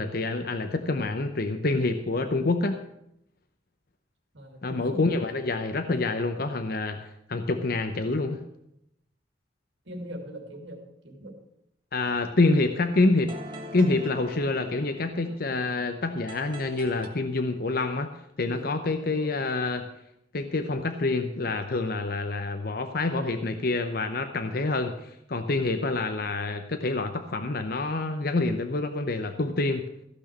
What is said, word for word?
thì anh, anh lại thích cái mảng truyện tiên hiệp của Trung Quốc á. Đó, mỗi cuốn như vậy nó dài, rất là dài luôn, có hàng hàng chục ngàn chữ luôn. Tiên hiệp hay là kiếm hiệp? Kiếm hiệp. À, tiên hiệp khác kiếm hiệp. Kiếm hiệp là hồi xưa là kiểu như các cái uh, tác giả như là Kim Dung, Cổ Long á, thì nó có cái cái uh, cái cái phong cách riêng, là thường là là là võ phái võ hiệp này kia, và nó trần thế hơn. Còn tiên hiệp là là cái thể loại tác phẩm là nó gắn liền với vấn đề là tu tiên.